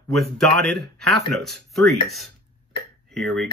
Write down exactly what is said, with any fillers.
with dotted half notes, threes. Here we go.